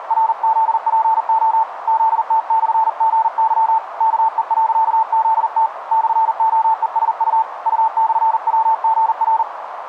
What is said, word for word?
(no speech)